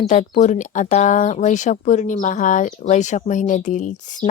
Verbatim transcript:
म्हणतात पौर्णि आता वैशाख पौर्णिमा हा वैशाख महिन्यातील